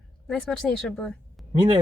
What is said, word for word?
Najsmaczniejsze były. Mi